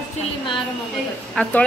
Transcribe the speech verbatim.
ಆ ತೊಳೆ